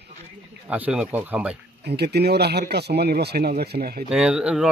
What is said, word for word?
Asing na ko kambay. Ingke tini ora harka soman ro saina jak sena hai.